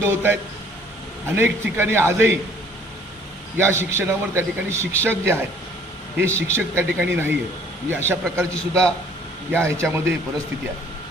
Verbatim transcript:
होत आहेत. अनेक ठिकाणी आजही या शिक्षणावर त्या ठिकाणी शिक्षक जे आहेत हे शिक्षक त्या ठिकाणी नाही आहे. म्हणजे अशा प्रकारची सुद्धा या ह्याच्यामध्ये परिस्थिती आहे.